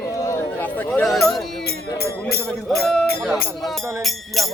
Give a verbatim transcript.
রাস্তা